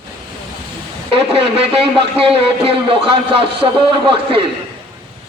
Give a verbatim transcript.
येथील मीटिंग बघतील, येथील लोकांचा सपोर्ट बघतील.